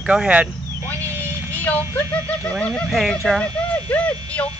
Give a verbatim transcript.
Go ahead. Doing the Pedro.